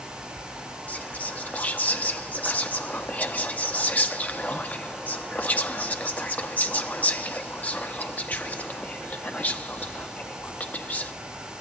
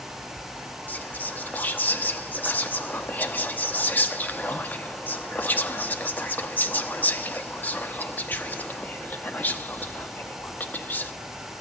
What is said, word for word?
And I suppose not anyone to do so.